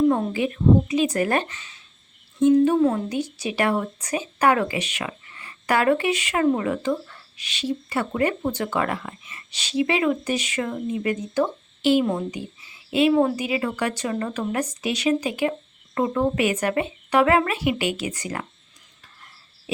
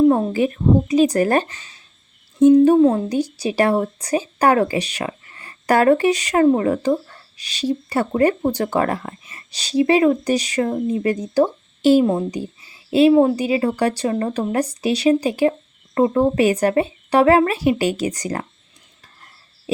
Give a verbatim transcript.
পশ্চিমবঙ্গের হুগলি জেলার হিন্দু মন্দির, যেটা হচ্ছে তারকেশ্বর। তারকেশ্বর মূলত শিব ঠাকুরের পুজো করা হয়। শিবের উদ্দেশ্য নিবেদিত এই মন্দির। এই মন্দিরে ঢোকার জন্য তোমরা স্টেশন থেকে টোটো পেয়ে যাবে, তবে আমরা হেঁটে গেছিলাম।